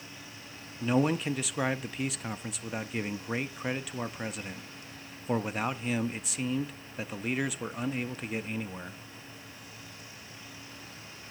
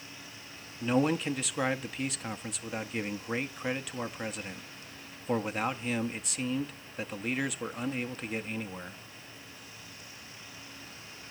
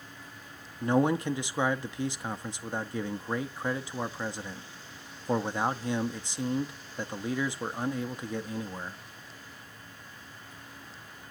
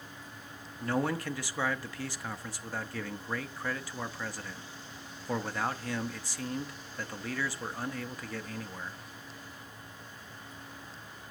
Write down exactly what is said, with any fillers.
No one can describe the peace conference without giving great credit to our president, for without him it seemed that the leaders were unable to get anywhere.